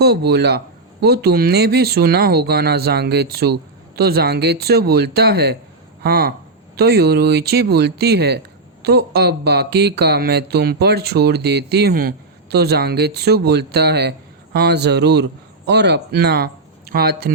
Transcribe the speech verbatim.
वो बोला, वो तुमने भी सुना होगा ना ज़ांगेत्सु। तो ज़ांगेत्सु बोलता है, हाँ। तो योरुइची बोलती है, तो अब बाकी का मैं तुम पर छोड़ देती हूँ। तो ज़ांगेत्सु बोलता है, हाँ ज़रूर, और अपना हाथ